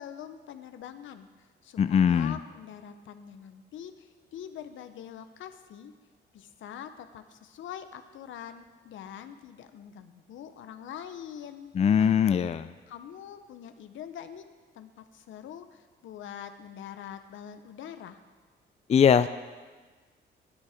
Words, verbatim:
Sebelum penerbangan supaya Mhm. pendaratannya nanti di berbagai lokasi bisa tetap sesuai aturan dan tidak mengganggu orang lain. Mmm, iya. Kamu punya ide nggak nih tempat seru buat mendarat balon udara? Iya.